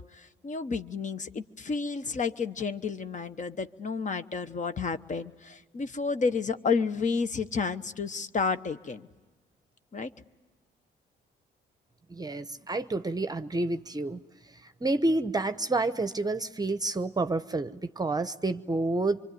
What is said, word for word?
New beginnings, it feels like a gentle reminder that no matter what happened before, there is always a chance to start again, right? Yes, I totally agree with you. Maybe that's why festivals feel so powerful because they both